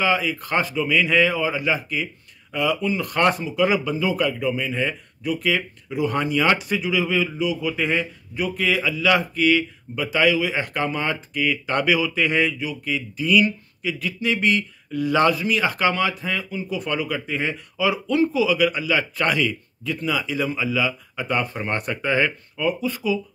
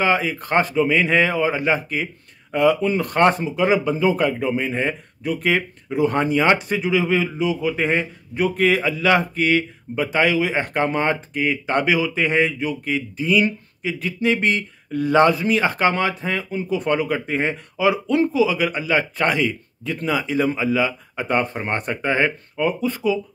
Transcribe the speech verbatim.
का एक ख़ास डोमेन है और अल्लाह के उन ख़ास मुकर्रब बंदों का एक डोमेन है जो कि रूहानियात से जुड़े हुए लोग होते हैं, जो कि अल्लाह के बताए हुए अहकामात के ताबे होते हैं, जो कि दीन के जितने भी लाजमी अहकामात हैं उनको फॉलो करते हैं और उनको अगर अल्लाह चाहे जितना इल्म अल्लाह अता फरमा सकता है और उसको